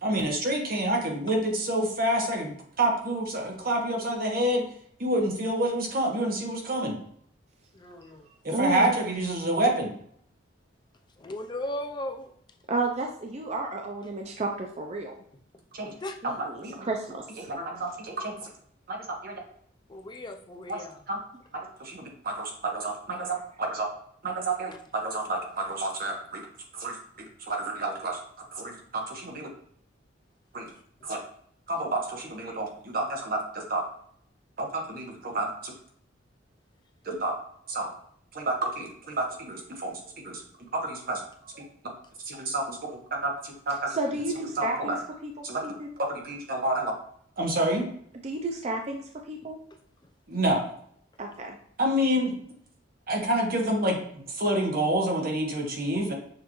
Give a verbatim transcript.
I mean, a straight cane, I could whip it so fast, I could clap you upside, clap you upside the head, you wouldn't feel what was coming. You wouldn't see what was coming. No, no. If Ooh. I had to, I could use it as a weapon. Oh no! Uh, that's you are an O and M instructor for real. Change. Christmas. Microsoft. Here it is. For real, for real. Microsoft, Microsoft, Microsoft, Microsoft, Area. Microsoft, Microsoft, read, free, read, slider, read, out, class, free, on Toshiba Mail. Read, play, combo box, Toshiba Mail, all, you dot, escalate, desktop. Don't talk the name of the program, so, desktop, sound, playback, okay, playback, speakers, headphones, speakers, properties, press, speak, no, secret sound, scope, so do you do staffings for people? Select property page, L R L. I'm sorry? Do you do staffings for people? No. Okay. I mean, I kind of give them like floating goals on what they need to achieve, and